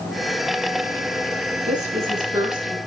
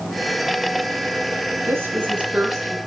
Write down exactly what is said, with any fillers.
This is his first